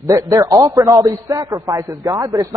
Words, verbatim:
They're offering all these sacrifices, God, but it's